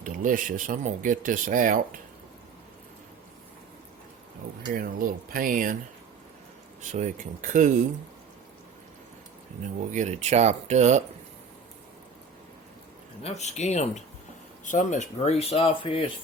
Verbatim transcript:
delicious. I'm going to get this out over here in a little pan so it can cool. And then we'll get it chopped up. And I've skimmed some of this grease off here. It's